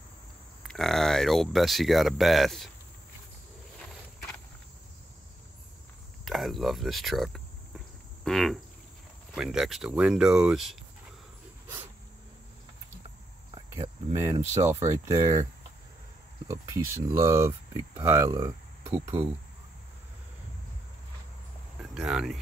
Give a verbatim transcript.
Alright, old Bessie got a bath. I love this truck. Mm. Windex the windows. I kept the man himself right there. A little peace and love. Big pile of poo-poo. And down in